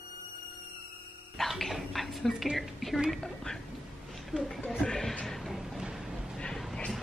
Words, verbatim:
Okay, I'm so scared. Here we go.